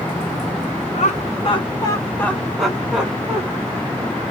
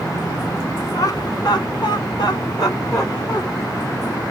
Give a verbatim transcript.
(no speech)